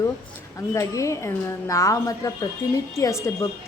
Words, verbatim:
ಹಂಗಾಗಿ ನಾವು ಮಾತ್ರ ಪ್ರತಿನಿತ್ಯ ಅಷ್ಟೇ ಭಕ್ತಿ